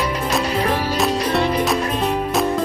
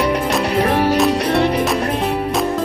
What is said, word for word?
(no speech)